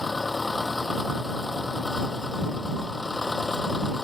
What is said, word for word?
(no speech)